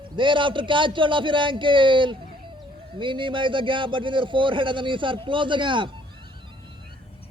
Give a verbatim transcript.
Thereafter, catch hold of your ankle. Minimize the gap between your forehead and the knees, or close the gap.